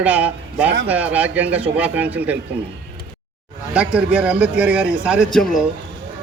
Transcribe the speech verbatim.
భారత రాజ్యాంగ శుభాకాంక్షలు తెలుపుతున్నాను. డాక్టర్ బిఆర్ అంబేద్కర్ గారి సారథ్యంలో